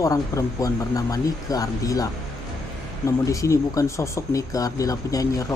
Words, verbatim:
Orang perempuan bernama Nike Ardila. Namun di sini bukan sosok Nike Ardila penyanyi rock